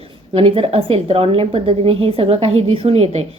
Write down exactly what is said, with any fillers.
आणि जर असेल तर ऑनलाईन पद्धतीने हे सगळं काही दिसून येतं आहे.